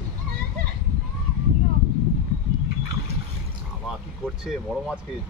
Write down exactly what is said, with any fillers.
আবার কি করছে? বড় মাছ খেয়েছে।